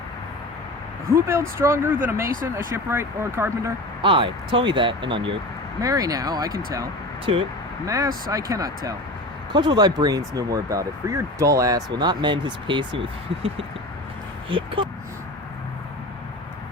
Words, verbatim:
Who builds stronger than a mason, a shipwright, or a carpenter? I. Tell me that, and on you. Marry now, I can tell. To it. Mass, I cannot tell. Cudgel thy brains no more about it, for your dull ass will not mend his pacing with me.